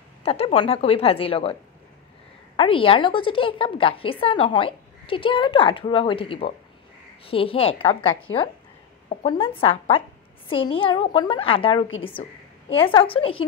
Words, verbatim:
তাতে বন্ধাকবি ভাজিৰ লগত আৰু ইয়াৰ লগত যদি একাপ গাখীৰ চাহ নহয় তেতিয়াহ'লেতো আধৰুৱা হৈ থাকিব সেয়েহে একাপ গাখীৰত অকণমান চাহপাত চেনি আৰু অকণমান আদা ৰুকি দিছোঁ এয়া চাওকচোন এইখিনি